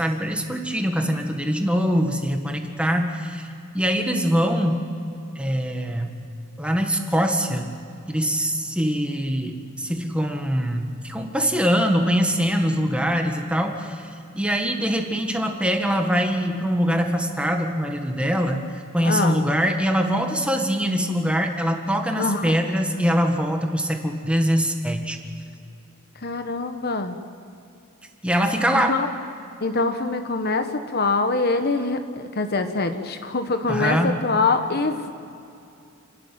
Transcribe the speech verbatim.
sabe, para eles curtirem o casamento dele de novo, se reconectar. E aí eles vão é, lá na Escócia, eles se, se ficam, ficam passeando, conhecendo os lugares e tal. E aí, de repente, ela pega, ela vai para um lugar afastado com o marido dela, conhece ah. um lugar, e ela volta sozinha nesse lugar, ela toca nas ah. pedras e ela volta pro século dezessete. Caramba! E ela fica lá. Então, então o filme começa atual e ele... Quer dizer, a série, desculpa, começa uhum. atual e